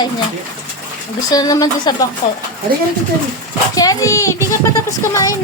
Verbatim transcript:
niya. Gusto na naman din sa bangko. Cherry, hindi ka pa tapos kumain.